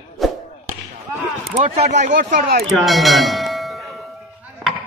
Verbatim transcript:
गोट shot भाई, गोट shot भाई। चार रन।